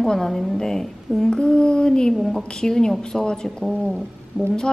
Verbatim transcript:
건 아닌데 은근히 뭔가 기운이 없어가지고 몸살